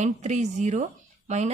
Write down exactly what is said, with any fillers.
nine three zero minus